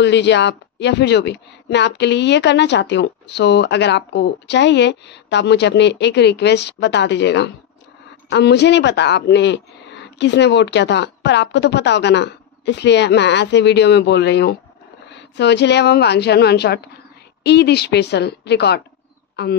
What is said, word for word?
बोल दीजिए आप, या फिर जो भी, मैं आपके लिए ये करना चाहती हूँ। सो अगर आपको चाहिए तो आप मुझे अपने एक रिक्वेस्ट बता दीजिएगा। अब मुझे नहीं पता आपने किसने वोट किया था, पर आपको तो पता होगा ना, इसलिए मैं ऐसे वीडियो में बोल रही हूँ। सो चलिए अब हम function one shot Eid special record